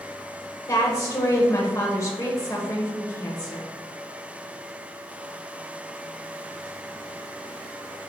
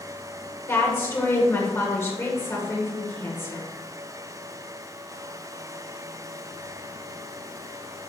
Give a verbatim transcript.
Sad story of my father's great suffering from cancer.